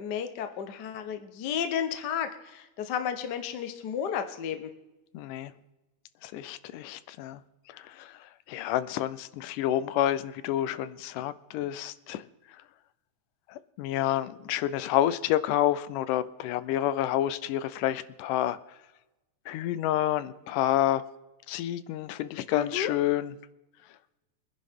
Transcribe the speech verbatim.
Make-up und Haare jeden Tag. Das haben manche Menschen nicht zum Monatsleben. Ne, ist echt echt, ja. Ja, ansonsten viel rumreisen, wie du schon sagtest. Mir 'n schönes Haustier kaufen oder, ja, mehrere Haustiere, vielleicht 'n paar Hühner, 'n paar Ziegen finde ich ganz Mhm. schön.